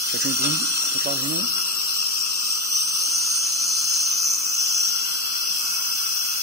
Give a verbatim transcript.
شايفين الجند تطلع هنا.